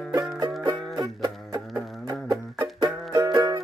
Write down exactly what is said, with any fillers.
(no speech)